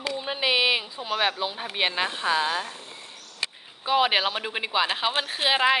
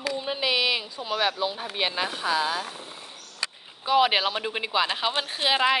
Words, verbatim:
บูมนั่นเองส่งมาแบบลงทะเบียนนะคะก็เดี๋ยวเรามาดูกันดีกว่านะคะมันคืออะไร